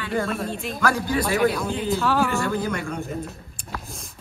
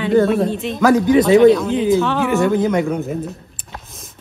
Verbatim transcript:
अनि बहिनी चाहिँ माने बिरे छैन नि बिरे छैन नि माइक्रोन छैन